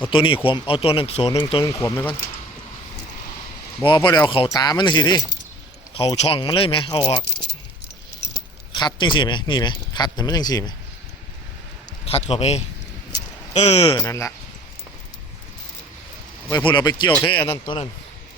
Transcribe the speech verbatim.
เอาตัวนี้ขวมเอาตัวนั้นโซนึงตัวนึงขวมไปก่อนบอกว่าพอเดี๋ยวเข่าตามันสิที่เข่าช่องมันเลยไหมเอาออกคัดจังสิไหมนี่ไหมคัดเห็นมันจังสิไหมคัดเข้าไปเออนั่นแหละไปพูดเราไปเกี่ยวแท้นั่นตัวนั้น